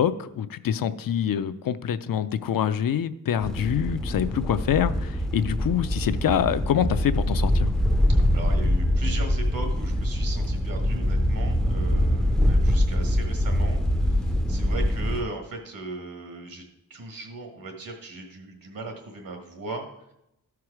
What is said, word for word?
Où tu t'es senti, heu, complètement découragé, perdu, tu savais plus quoi faire et du coup, si c'est le cas, heu, comment tu as fait pour t'en sortir? Alors, il y a eu plusieurs époques où je me suis senti perdu honnêtement, heu, même jusqu'à assez récemment. C'est vrai que en fait, heu, j'ai toujours on va dire que j'ai du du mal à trouver ma voie.